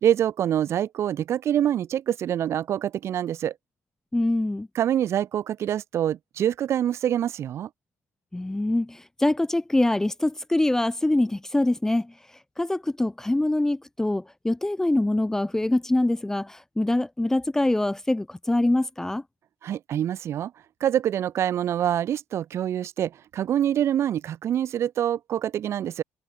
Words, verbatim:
冷蔵庫の在庫を出かける前にチェックするのが効果的なんです。うん。紙に在庫を書き出すと重複買いも防げますよ。うーん。在庫チェックやリスト作りはすぐにできそうですね。家族と買い物に行くと予定外のものが増えがちなんですが、無駄無駄遣いを防ぐコツはありますか？はい、ありますよ。家族での買い物はリストを共有してカゴに入れる前に確認すると効果的なんです。